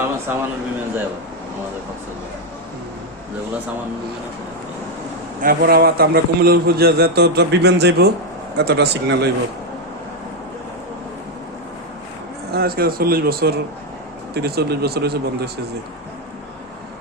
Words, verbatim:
আমার সামানের বিমান যায় আমাদের কক্সবাজার যেগুলো সামান বিমান আছে এরপর আবার আমরা কমলাপুর যে যত বিমান যাইব এতটা সিগন্যাল হইব আজকে চল্লিশ বছর তিরিশ চল্লিশ বছর হয়েছে বন্ধ হয়েছে যে